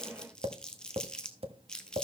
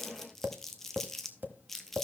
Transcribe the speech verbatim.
(no speech)